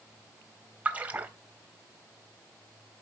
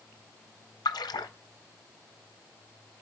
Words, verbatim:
(no speech)